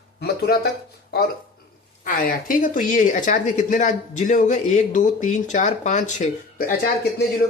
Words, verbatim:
मथुरा तक और आया। ठीक है, तो ये एचआर के कितने जिले हो गए, एक दो तीन चार पांच छह। तो एचआर कितने जिलों